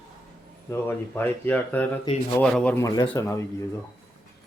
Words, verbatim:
જો હજી ભાઈ તૈયાર થયા નથી. સવાર સવારમાં લેસન આવી ગયું. જો